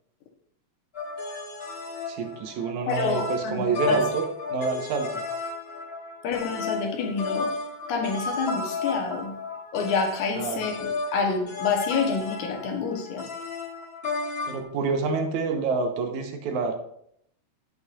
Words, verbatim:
Si, tú, si uno no, Pero pues como cuando dice el estás, autor, no da el salto. pero cuando estás deprimido, también estás angustiado. O ya caíste Ah, al vacío y ya ni siquiera te angustias. pero curiosamente el autor dice que la